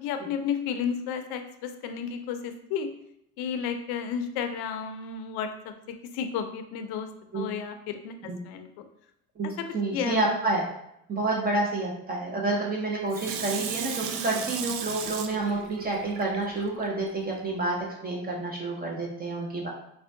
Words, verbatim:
कि अपनी-अपनी फीलिंग्स को ऐसा एक्सप्रेस करने की कोशिश की कि लाइक इंस्टाग्राम, व्हाट्सएप से किसी को भी अपने दोस्त को हुँ, या फिर अपने हुँ। हस्बैंड को, ऐसा कुछ जी, किया है सियाप्पा आपने? है, बहुत बड़ा सियाप्पा है। अगर कभी मैंने कोशिश करी भी है ना, जो कि करती भी हूँ, फ़्लो-फ़्लो में हम अपनी चैटिंग करना शुरू कर देते हैं कि अपनी बात एक्सप्लेन करना शुरू कर देते हैं उनकी बा